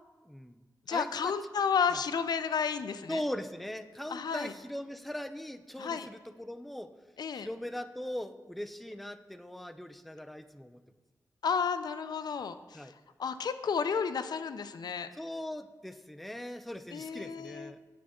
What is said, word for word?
うん。じゃあ、カウンターはうん。広めがいいんですね。そうですね。カあ、ウンターはい。広め、さらに調理はい。するところもええ。広めだと嬉しいなってのは、料理しながらいつも思ってます。ああ、なるほど。はい。あ、結構お料理なさるんですね。そうですね。そうですね、好きですええ。ね。